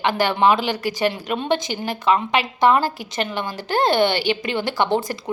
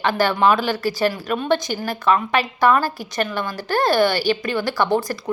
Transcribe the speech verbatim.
அந்த modular kitchen ரொம்ப சின்ன காம்பேக்டான கிச்சனில் வந்துட்டு எப்படி வந்து கபோர்ட் செட்